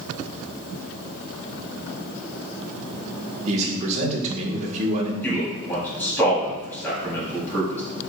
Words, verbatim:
These he presented to me with a few other. You will want to install them for sacramental purposes.